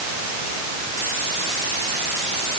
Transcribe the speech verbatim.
(no speech)